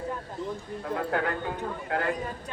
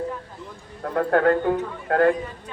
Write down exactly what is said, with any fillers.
Number seventeen, correct.